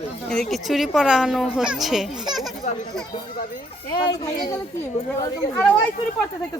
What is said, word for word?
এদিকে চুড়ি পরানো হচ্ছে।